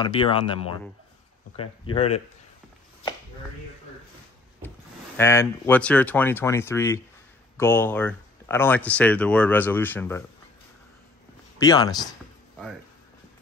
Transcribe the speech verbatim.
want to be around them more. Mm-hmm. Okay, you heard it. You heard it first. And what's your twenty twenty-three goal? Or I don't like to say the word resolution, but be honest. All right.